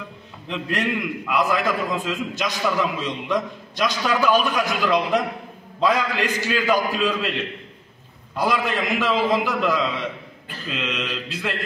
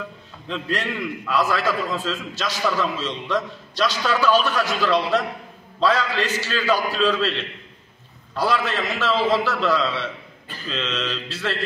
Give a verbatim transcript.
Мен аз айта тұрған сөзім жаштардан қойылды да. Жаштарды алдыға жылдыралы да. Баяғы ескілерді алып келе бермейлі. Алар деген мындай болғанда бізде